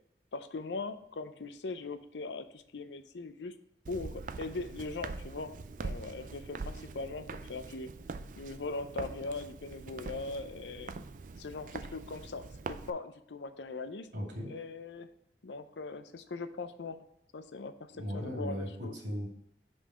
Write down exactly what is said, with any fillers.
Parce que moi, comme tu le sais, j'ai opté à tout ce qui est médecine juste pour aider les gens, tu vois. Euh, je le fais principalement pour faire du, du volontariat, du bénévolat, et ce genre de trucs comme ça. C'est pas du tout matérialiste. Ok. Et donc, euh, c'est ce que je pense moi. Ça, c'est ma perception Ouais, de voir bah, la écoute, chose. c'est une